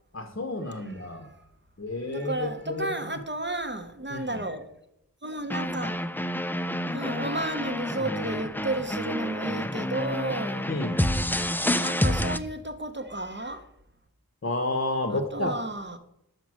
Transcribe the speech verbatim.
あ、そうなんだ。だから、とか、あとは、なんだろう。うん、なんか、うん、オマーンのリゾートでゆっくりするのもいいけど、うん、そういうとことか、ああ、僕とは、